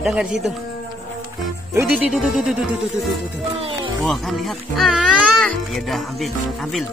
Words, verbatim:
Ada nggak di situ? Eh, tuh, tuh, tuh, tuh, tuh, tuh, tuh, tuh, tuh, tuh. Wah, kan lihat. Ah. Ya udah, ambil, ambil.